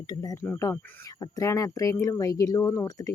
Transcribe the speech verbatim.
ായിരുന്നു കേട്ടോ. അത്രയാണെങ്കിൽ അത്രയെങ്കിലും വൈകില്ലോ എന്ന് ഓർത്തിട്ട്